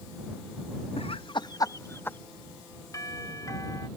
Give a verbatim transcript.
(no speech)